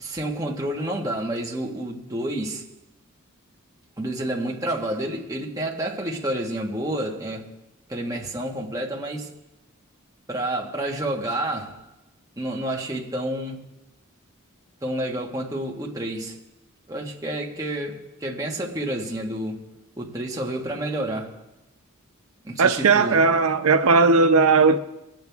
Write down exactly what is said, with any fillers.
Sem o controle não dá, mas o dois o dois ele é muito travado. Ele, ele tem até aquela historiazinha boa, tem aquela imersão completa, mas pra, pra jogar não, não achei tão, tão legal quanto o, o três. Eu acho que é, que é, que é bem essa pirazinha do o três só veio pra melhorar. Não sei Acho se que é, tu. a- é a, é a parada da